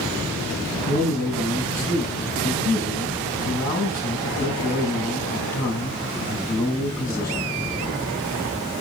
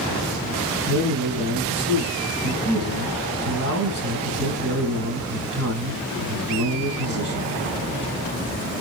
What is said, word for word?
Holy Madonna, sleep and sleep, allow yourself to take away a moment of time in a lonely position.